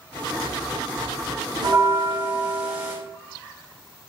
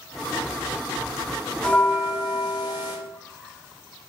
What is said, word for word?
(no speech)